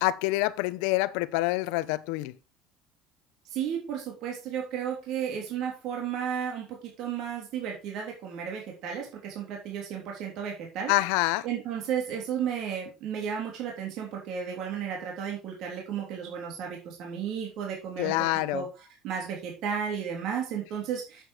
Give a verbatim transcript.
a querer aprender a preparar el ratatouille. Sí, por supuesto, yo creo que es una forma un poquito más divertida de comer vegetales, porque es un platillo cien por ciento vegetal. Ajá. Entonces, eso me me llama mucho la atención, porque de igual manera trato de inculcarle como que los buenos hábitos a mi hijo, de comer un Claro. poquito más vegetal y demás. Entonces,